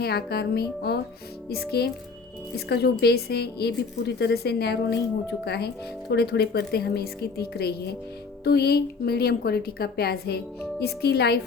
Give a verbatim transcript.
है आकार में, और इसके इसका जो बेस है ये भी पूरी तरह से नैरो नहीं हो चुका है, थोड़े थोड़े परतें हमें इसकी दिख रही है। तो ये मीडियम क्वालिटी का प्याज है। इसकी लाइफ